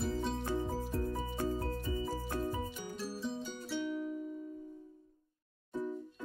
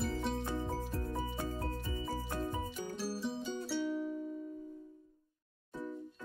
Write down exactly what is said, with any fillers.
(no speech)